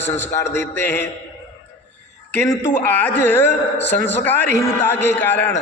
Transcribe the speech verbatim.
संस्कार देते हैं, किंतु आज संस्कारहीनता के कारण